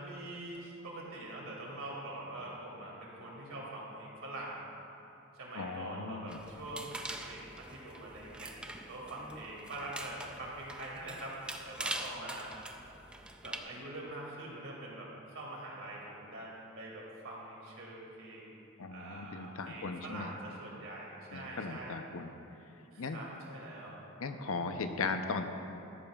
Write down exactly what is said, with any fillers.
ที่ปกติแล้วแต่ต้องเล่าก่อนว่าผมเป็นคนที่ชอบฟังเพลงฝรั่งสมัยก่อนเราแบบช่วงเพลงมัธยมอะไรเงี้ยก็ฟังเพลงฝรั่งฟังเพลงไทยนะครับแล้วก็ออกมาแบบอายุเริ่มมากขึ้นเริ่มเป็นแบบเข้ามหาลัยได้ไปแบบฟังเชิงเพลงเป็นสากลใช่ไหมส่วนใหญ่ใช่ฝรั่งสากลงั้นงั้นขอเหตุการณ์ตอน